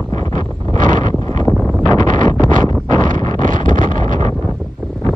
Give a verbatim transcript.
(no speech)